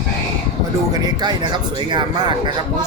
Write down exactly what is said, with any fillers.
มาดูกันใกล้ๆนะครับสวยงามมากนะครับ